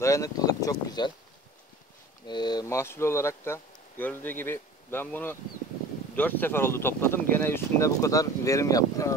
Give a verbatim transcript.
Dayanıklılık çok güzel. Ee, mahsul olarak da görüldüğü gibi ben bunu dört sefer oldu topladım. Gene üstünde bu kadar verim yaptı.